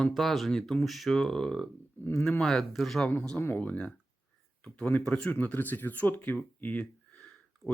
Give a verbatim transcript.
Вантажені, тому що немає державного замовлення. Тобто вони працюють на тридцять відсотків і